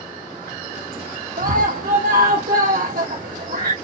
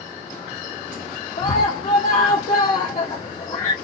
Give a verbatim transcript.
Vai astronauta!